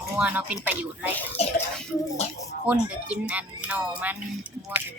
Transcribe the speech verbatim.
งัวเนาะเป็นประโยชน์หลายคนก็กินอันหน่อมันงัวก็